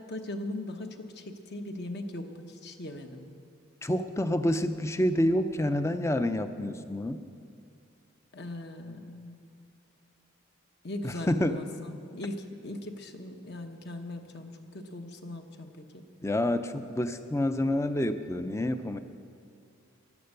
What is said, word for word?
Hatta canımın daha çok çektiği bir yemek yok. Bak hiç yemedim. Çok daha basit bir şey de yok ya. Neden yarın yapmıyorsun bunu? Ee, ya güzel yapmazsam? İlk, ilk yapışım yani kendime yapacağım. Çok kötü olursa ne yapacağım peki? Ya çok basit malzemelerle yapılıyor. Niye yapamayız?